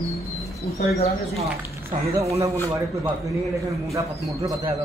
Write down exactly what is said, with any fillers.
ਉਸ ਤਰ੍ਹਾਂ ਹੀ ਕਰਾਂਗੇ ਅਸੀਂ। ਸਾਨੂੰ ਤਾਂ ਉਹਨਾਂ ਉਹਨਾਂ ਬਾਰੇ ਕੋਈ ਬਾਕੀ ਨਹੀਂ ਹੈ, ਲੇਕਿਨ ਮੁੰਡਾ ਫਤ ਮੋਟਰ बताया